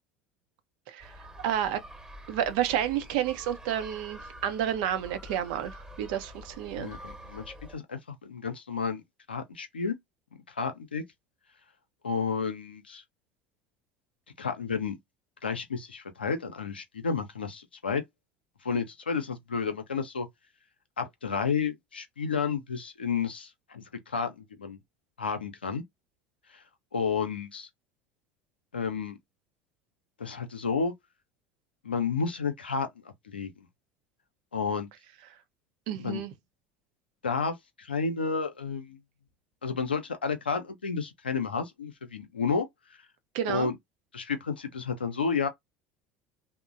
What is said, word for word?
Äh, wa- wahrscheinlich kenne ich es unter einem anderen Namen. Erklär mal, wie das funktioniert. Ja, man spielt das einfach mit einem ganz normalen Kartenspiel, einem Kartendeck. Und die Karten werden gleichmäßig verteilt an alle Spieler. Man kann das zu zweit, obwohl nee, zu zweit ist das blöde. Man kann das so ab drei Spielern bis ins, wie viele Karten, wie man haben kann. Und ähm, das ist halt so, man muss seine Karten ablegen. Und man Mhm. darf keine, ähm, also man sollte alle Karten ablegen, dass du keine mehr hast, ungefähr wie in Uno. Genau. Und das Spielprinzip ist halt dann so, ja,